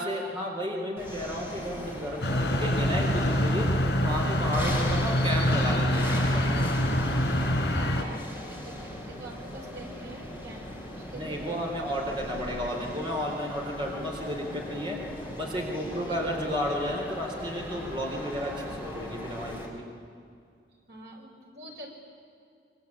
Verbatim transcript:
हाँ वही वही मैं कह रहा हूँ कि जब घर वहाँ पे बाहर कैंप लगा लेते हैं। नहीं वो हमें ऑर्डर करना पड़ेगा ऑनलाइन, वो मैं ऑनलाइन ऑर्डर कर दूँगा, उससे कोई दिक्कत नहीं है। बस एक गोप्रो का अगर जुगाड़ हो जाए ना तो रास्ते में तो ब्लॉगिंग वगैरह अच्छी से